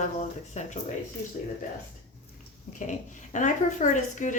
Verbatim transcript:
level of the central way is usually the best. Okay, and I prefer to scoot it